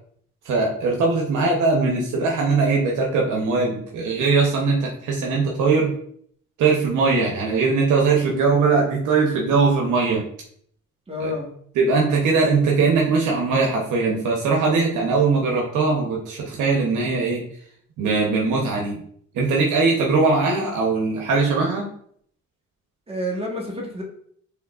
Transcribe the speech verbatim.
فارتبطت معايا بقى من السباحه ان انا ايه بقيت اركب امواج، غير اصلا ان انت تحس ان انت طاير، طاير في الميه يعني، غير ان انت طاير في الجو بقى، دي طاير في الجو في الميه. اه. تبقى انت كده انت كانك ماشي على الميه حرفيا. فالصراحه دي يعني اول ما جربتها ما كنتش اتخيل ان هي ايه ب- بالمتعه دي. انت ليك اي تجربه معاها او حاجه شبهها؟ آه، لما سافرت